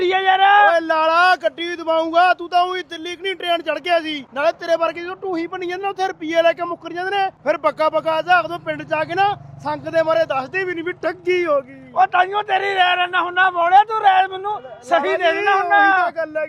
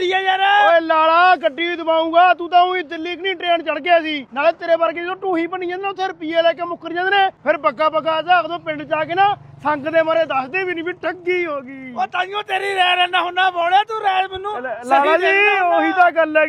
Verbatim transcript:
ਯਾਰ ਓਏ ਲਾਲਾ ਗੱਡੀ ਦਵਾਉਂਗਾ ਤੂੰ ਤਾਂ ਉਹੀ ਦਿੱਲੀ ਕਿ ਨਹੀਂ ਟ੍ਰੇਨ ਚੜ ਗਿਆ ਸੀ ਨਾਲੇ ਤੇਰੇ ਵਰਗੇ ਜੋ ਟੂਹੀ ਬਣੀ ਜਾਂਦੇ ਨੇ ਉੱਥੇ ਰੁਪਈਏ ਲੈ ਕੇ ਮੁੱਕਰ ਜਾਂਦੇ ਨੇ ਫਿਰ ਬੱਗਾ ਬੱਗਾ ਝਾਕ ਦੋ ਪਿੰਡ ਜਾ ਕੇ ਨਾ ਸੰਗ ਦੇ ਮਾਰੇ ਦੱਸਦੇ ਵੀ ਨਹੀਂ ਵੀ ਠੱਗੀ ਹੋ ਗਈ ਉਹ ਤਾਈਓ ਤੇਰੀ ਰੈਲ ਨਾ ਹੁੰਨਾ ਬੋਲਿਆ ਤੂੰ ਰੈਲ ਮੈਨੂੰ ਸਹੀ ਉਹੀ ਤਾਂ ਗੱਲ ਹੈ।